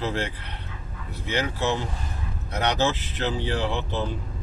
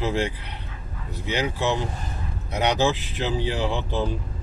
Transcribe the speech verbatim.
Człowiek z wielką radością i ochotą